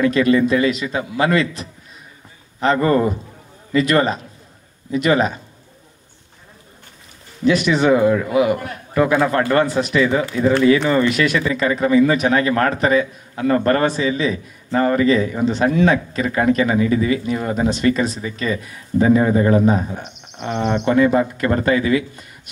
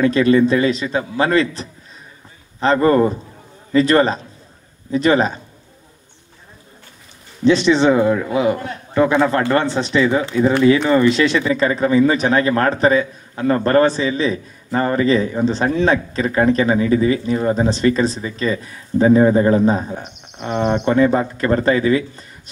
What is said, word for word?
ಇರಲಿ ಅಂತೇಳಿ ಶ್ರೀತ ಮನ್ವಿತ್ ಹಾಗೂ ನಿಜ್ವಲ ನಿಜ್ವಲ just is token of advance ಅಷ್ಟೇ. ಇದು ಇದರಲ್ಲಿ ಏನು ವಿಶೇಷತೆ ಕಾರ್ಯಕ್ರಮ ಇನ್ನೂ ಚೆನ್ನಾಗಿ ಮಾಡ್ತಾರೆ ಅನ್ನೋ ಭರವಸೆಯಲ್ಲಿ ನಾವು ಅವರಿಗೆ ಒಂದು ಸಣ್ಣ ಕಿರು ಕಾಣಿಕೆಯನ್ನು ನೀಡಿದ್ದೀವಿ. ನೀವು ಅದನ್ನು ಸ್ವೀಕರಿಸಿದ್ದಕ್ಕೆ ಧನ್ಯವಾದಗಳನ್ನು. ಕೊನೆ ಭಾಗಕ್ಕೆ ಬರ್ತಾ ಇದ್ದೀವಿ.